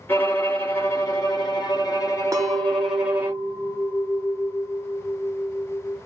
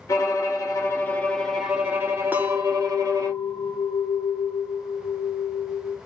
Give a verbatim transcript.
(no speech)